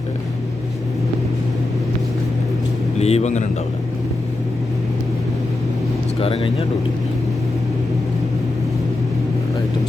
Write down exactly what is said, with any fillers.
Leave അങ്ങനെ ഉണ്ടാവില്ല. നിസ്കാരം കഴിഞ്ഞാൽ ഡ്യൂട്ടി ഐറ്റംസ്